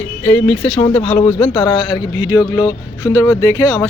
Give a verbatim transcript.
এই মিক্সের সম্বন্ধে ভালো বুঝবেন তারা আর কি ভিডিওগুলো সুন্দরভাবে দেখে আমার